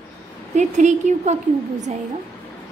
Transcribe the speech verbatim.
तो ये three cube का क्यूब हो जाएगा।